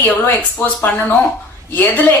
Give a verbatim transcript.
எவ்வளவு எக்ஸ்போஸ் பண்ணணும், எதுல